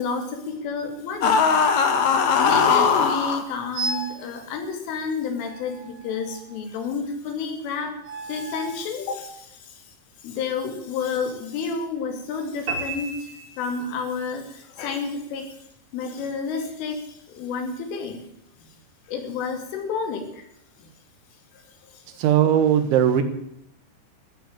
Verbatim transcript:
philosophical one. Maybe we can't uh, understand the method because we don't fully grasp the intention. Their worldview was so different from our scientific, materialistic one today. It was symbolic. So the re-